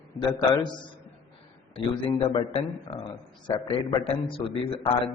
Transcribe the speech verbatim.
the curves using the button, uh, separate button. So these are